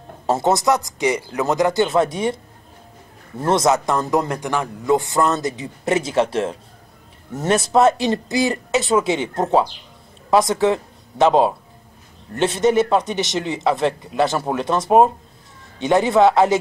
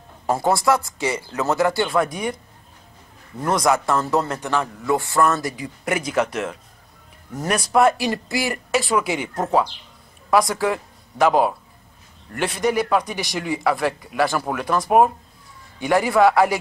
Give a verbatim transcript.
On constate que le modérateur va dire, nous attendons maintenant l'offrande du prédicateur. N'est-ce pas une pure escroquerie? Pourquoi? Parce que, d'abord, le fidèle est parti de chez lui avec l'argent pour le transport. Il arrive à aller